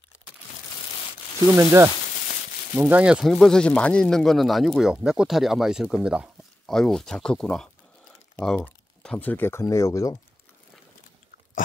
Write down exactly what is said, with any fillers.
지금 현재 농장에 송이버섯이 많이 있는 거는 아니고요. 몇 꼬탈이 아마 있을 겁니다. 아유, 잘 컸구나. 아유, 탐스럽게 컸네요. 그죠?